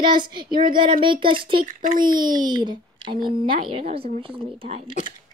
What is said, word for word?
us. You're gonna make us take the lead. I mean, not you're gonna so much as me time.